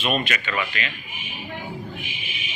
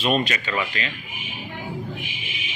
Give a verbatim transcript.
Zoom check करवाते हैं।